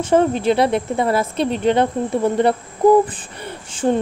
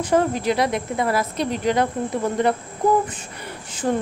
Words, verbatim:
সব ভিডিওটা দেখতে থাকুন। আজকে ভিডিওটা কিন্তু বন্ধুরা খুব সুন্দর।